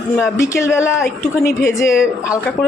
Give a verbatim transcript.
বিকেলবেলা একটুখানি ভেজে হালকা করে